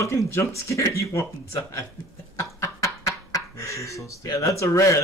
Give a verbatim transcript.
fucking jump scare you one time. That's just so stupid. Yeah, that's a rare.